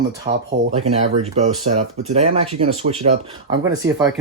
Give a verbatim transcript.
the top hole like an average bow setup, but today I'm actually going to switch it up. I'm going to see if I can